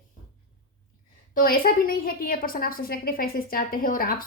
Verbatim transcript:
तो ऐसा भी नहीं है कि ये पर्सन आपसे सेक्रीफाइसेस चाहते हैं और आप